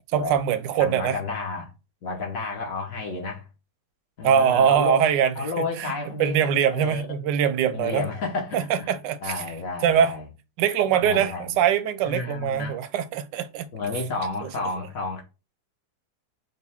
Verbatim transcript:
ชอบความเหมือนคทานวานะนะกันดาวากันดาก็เอาให้อยู่นะเอออ๋อเอาโลเอาให้กัน เอาโลให้ชายคนเป็นเหลี่ยมนี้เออเหลี่ยมใช่ไหมเป็นเหลี่ยมเหลี่ยมหน่อยเนะ เหลี่ยมๆใช่ใช่ใช่ไหมใช่เล็กลงมาใช่ด้วยนะใช่ไซส์แม่งก็เล็กลงมาถูกปะ เหมือนมีสองสองสอง